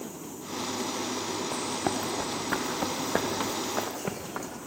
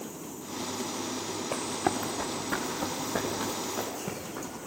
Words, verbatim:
(no speech)